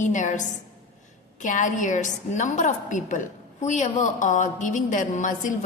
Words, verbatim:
trainers, carriers, number of people, whoever are giving their muscle